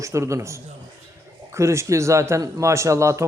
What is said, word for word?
oluşturdunuz. Kırışgil zaten maşallah